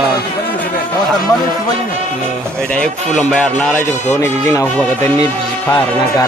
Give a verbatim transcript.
direct फुलुंबाय आरो ना रायजोफोरखौ नैबे जोंना हौवा गोदाननि बिफा आरो ना